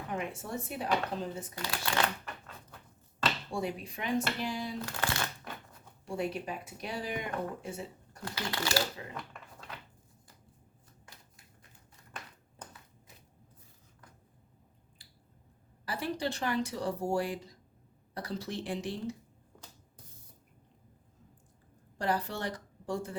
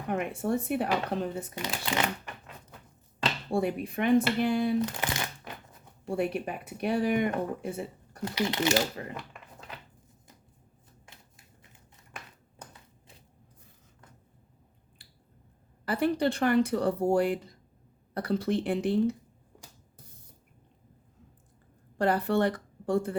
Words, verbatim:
All right, so let's see the outcome of this connection. Will they be friends again? Will they get back together, or is it completely over? I think they're trying to avoid a complete ending, but I feel like both of them